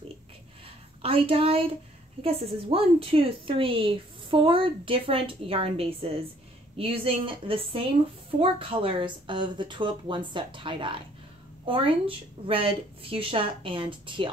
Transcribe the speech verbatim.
week. I dyed, I guess this is one, two, three, four different yarn bases using the same four colors of the Tulip One Step tie-dye: orange, red, fuchsia, and teal.